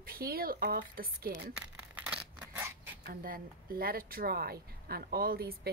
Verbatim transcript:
peel off the skin and then let it dry, and all these bits